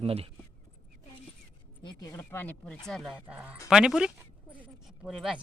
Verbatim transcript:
मध्ये एकीकडे पाणीपुरी चालू आहे आता. पाणीपुरी पुरी भाजी